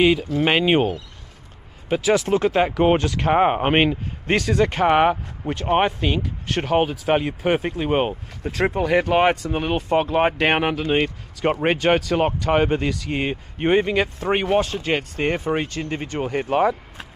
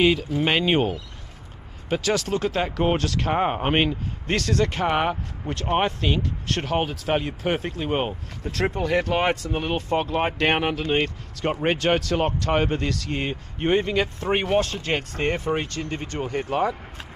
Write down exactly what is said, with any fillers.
Manual. But just look at that gorgeous car. I mean, this is a car which I think should hold its value perfectly well. The triple headlights and the little fog light down underneath. It's got rego till October this year. You even get three washer jets there for each individual headlight.